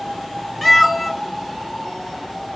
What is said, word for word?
(no speech)